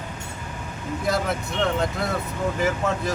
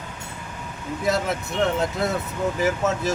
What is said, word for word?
NTR lecturers board ఏర్పాటు